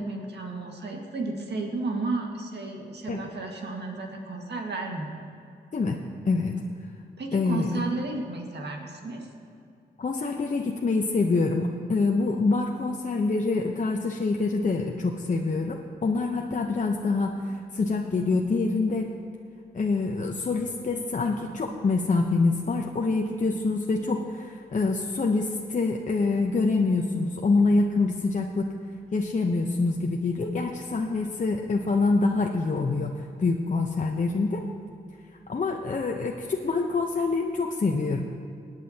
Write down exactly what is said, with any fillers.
İmkânım olsaydı da gitseydim ama şey Evet. Şebnem Ferah şu an hani zaten konser vermiyor. Değil mi? Evet. Peki Ee, konserlere gitmeyi sever misiniz? Konserlere gitmeyi seviyorum. Ee, bu bar konserleri tarzı şeyleri de çok seviyorum. Onlar hatta biraz daha sıcak geliyor. Diğerinde e, solistle sanki çok mesafeniz var. Oraya gidiyorsunuz ve çok e, solisti e, göremiyorsunuz. Onunla yakın bir sıcaklık yaşayamıyorsunuz gibi geliyor. Gerçi sahnesi e, falan daha iyi oluyor büyük konserlerinde. Ama e, küçük bar konserlerini çok seviyorum.